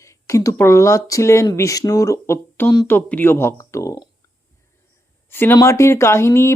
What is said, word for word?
কিন্তু প্রহ্লাদ ছিলেন বিষ্ণুর অত্যন্ত প্রিয় ভক্ত। সিনেমাটির কাহিনী